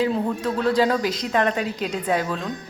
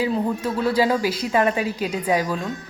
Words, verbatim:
এর মুহূর্তগুলো যেন বেশি তাড়াতাড়ি কেটে যায় বলুন।